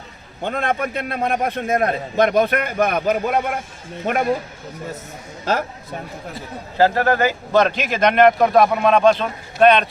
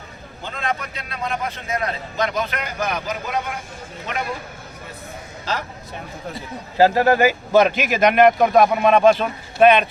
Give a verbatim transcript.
म्हणून आपण त्यांना मनापासून देणार आहे. बरं भाऊसाहेब बरं बोला बरं मोठा भाऊ. हां शांतता शांतता जाईल. बरं ठीक आहे, धन्यवाद करतो आपण मनापासून. काय अडचण